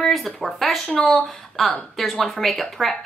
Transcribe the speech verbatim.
the professional, um, there's one for makeup prep